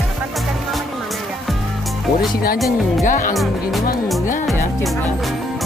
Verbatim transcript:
Pantas cari mama di mana ya? Udah sini aja enggak, angin begini mah enggak, yakin ya.